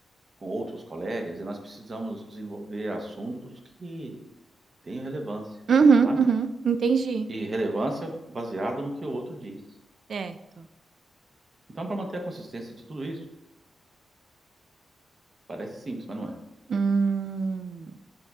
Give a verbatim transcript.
com outros colegas e nós precisamos desenvolver assuntos que tenham relevância, Uhum, sabe? uhum, entendi. E relevância baseada no que o outro diz. Certo. Então, para manter a consistência de tudo isso parece simples, mas não é. Hum.